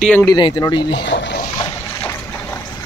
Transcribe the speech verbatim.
Tea ಅಂಗಡಿನೇ ಐತೆ ನೋಡಿ ಇಲ್ಲಿ.